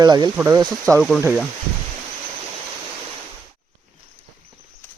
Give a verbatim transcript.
लागेल, थोडा वेळ असं चालू करून ठेवूया.